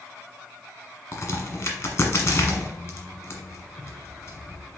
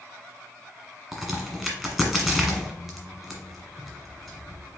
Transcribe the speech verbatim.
(no speech)